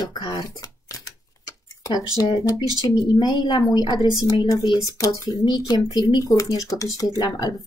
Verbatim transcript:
do kart. Także napiszcie mi e-maila. Mój adres e-mailowy jest pod filmikiem. W filmiku również go wyświetlam, albo w